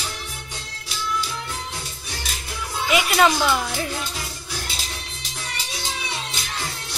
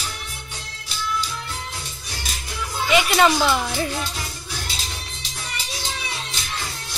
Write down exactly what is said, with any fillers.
एक नंबर।